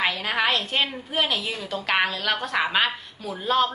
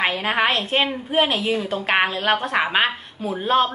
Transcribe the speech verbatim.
นะคะอย่างเช่นเพื่อนเนี่ยยืนอยู่ตรงกลางเลยเราก็สามารถหมุนรอบ